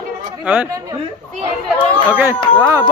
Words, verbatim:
Oke, wow.